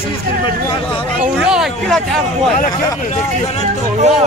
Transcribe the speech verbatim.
المجموعه وياي كلها تعرفوها على كامل